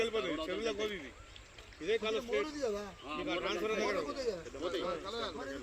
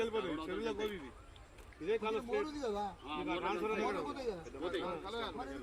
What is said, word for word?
చెరువులో గోబీ ఇదే కాలం ట్రాన్స్ఫర్